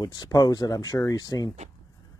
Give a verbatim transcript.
would suppose that I'm sure he's seen